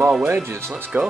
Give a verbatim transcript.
More wages, let's go.